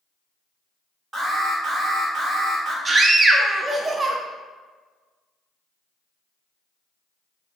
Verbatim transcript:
(no speech)